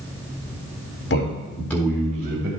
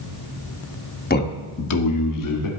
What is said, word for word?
But do you live it?